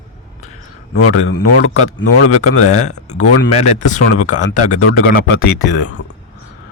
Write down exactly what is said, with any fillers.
ನೋಡಿರಿ ನೋಡ್ಕ ನೋಡ್ಬೇಕಂದ್ರೆ ಗೋಣ್ ಮೇಲೆ ಎತ್ತಿಸ್ ನೋಡ್ಬೇಕು ಅಂತ ದೊಡ್ಡ ಗಣಪತಿ ಐತಿ ಇದು.